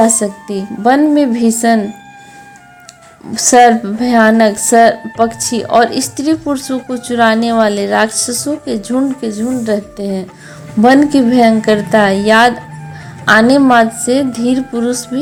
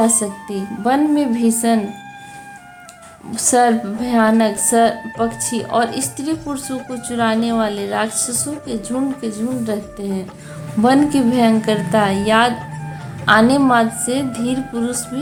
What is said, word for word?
सकती। वन में भीषण सर्प, भयानक सर्प, पक्षी और स्त्री पुरुषों को चुराने वाले राक्षसों के झुंड के झुंड रहते हैं। वन की भयंकरता याद आने मात्र से धीर पुरुष भी